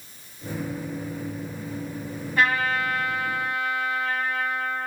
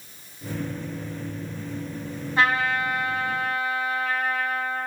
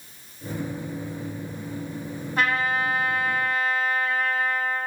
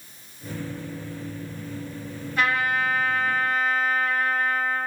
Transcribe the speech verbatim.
(no speech)